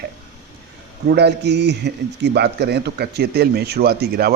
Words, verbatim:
crude oil की की बात करें तो कच्चे तेल में शुरुआती गिरावट